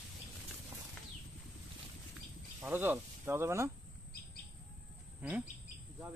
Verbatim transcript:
ভালো জল যাওয়া যাবে না? হুম